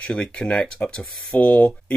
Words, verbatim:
actually connect up to four